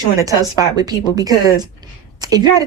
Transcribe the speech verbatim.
you in a tough spot with people, because if you're at a